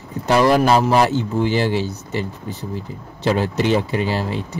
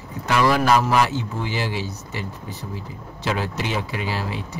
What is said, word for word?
Ketahuan nama ibunya guys dan episode Charotri akhirnya itu.